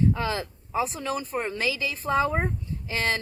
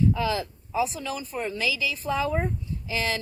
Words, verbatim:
uh, also known for Mayday flower, and